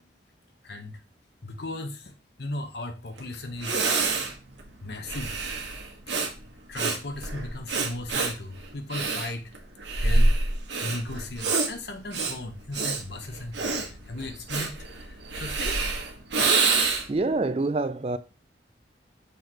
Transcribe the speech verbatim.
And because you know our population is massive, transportation becomes emotional too. People fight, help, negotiate, and sometimes bond inside buses and trains. Have you experienced such things? Yeah, I do have. Uh,